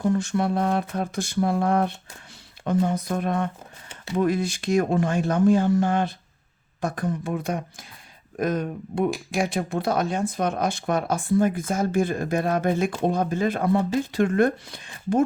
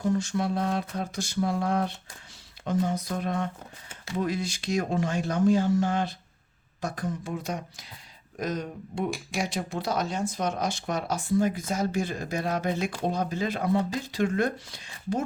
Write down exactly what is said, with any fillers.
konuşmalar, tartışmalar, ondan sonra bu ilişkiyi onaylamayanlar. Bakın burada e, bu gerçek burada alyans var, aşk var. Aslında güzel bir beraberlik olabilir ama bir türlü burada